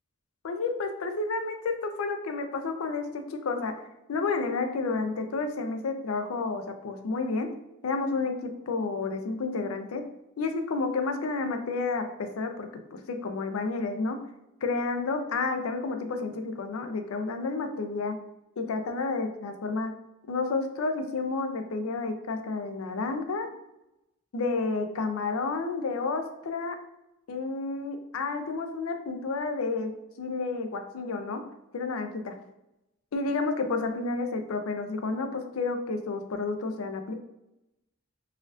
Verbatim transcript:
Pues sí, pues precisamente esto fue lo que me pasó con este chico, o sea, no voy a negar que durante todo el semestre trabajó, o sea, pues muy bien, éramos un equipo de cinco integrantes, y es que como que más que nada la materia era pesada porque, pues sí, como albañiles, ¿no? Creando, ah, y también como tipos científicos, ¿no? Decaudando el material y tratando de transformar. Nosotros hicimos de pellejo de cáscara de naranja, de camarón, de ostra y ah, hicimos una pintura de chile guajillo, ¿no? Tiene una naranjita. Y digamos que pues al final el profe nos dijo, no, pues quiero que estos productos sean aplicados